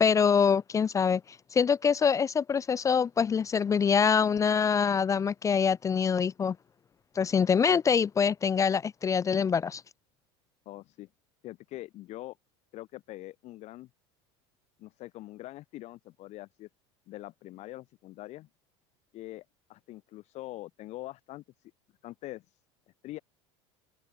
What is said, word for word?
pero quién sabe. Siento que eso, ese proceso pues le serviría a una dama que haya tenido hijos recientemente y pues tenga las estrías del embarazo. Oh, sí. Fíjate que yo creo que pegué un gran, no sé, como un gran estirón, se podría decir, de la primaria a la secundaria, que hasta incluso tengo bastantes, bastantes estrías